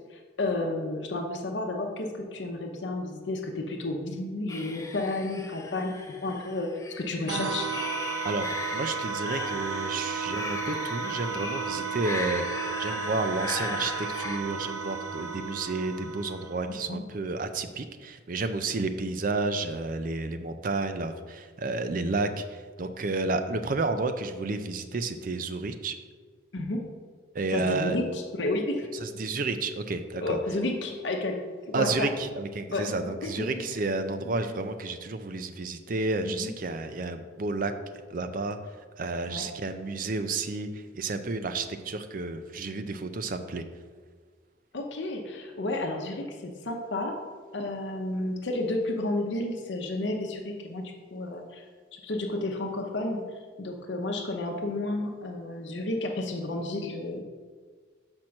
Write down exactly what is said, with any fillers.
Heu, je voudrais un peu savoir d'abord qu'est-ce que tu aimerais bien visiter? Est-ce que tu es plutôt ville, montagne, campagne? C'est quoi un peu, heu, ce que tu recherches? Alors, moi, je te dirais que j'aime un peu tout. J'aime vraiment visiter, heu, j'aime voir l'ancienne architecture, j'aime voir que des musées, des beaux endroits qui sont un Mmh. peu atypiques, mais j'aime aussi les paysages, heu, les les montagnes, la heu, les lacs. Donc, heu, la le premier endroit que je voulais visiter, c'était Zurich Mmh. et Ça se dit heu Zurich, mais oui. ça se dit Zurich? OK, d'accord. Oh, Zurich avec un Ah, point K. Zurich, avec un c'est Ouais. ça. Donc Zurich, c'est un endroit vraiment que j'ai toujours voulu visiter. Je sais Mmh. qu'il y a, il y a un beau lac là-bas. Euh, je sais Ouais. qu'il y a un musée aussi. Et c'est un peu une architecture que j'ai vu des photos, ça me plaît. OK. Ouais, alors Zurich, c'est sympa. Hem, tu sais, les deux plus grandes villes, c'est Genève et Zurich et moi, du coup, heu, je suis plutôt du côté francophone, donc heu, moi, je connais un peu moins, heu, Zurich. Après, c'est une grande ville,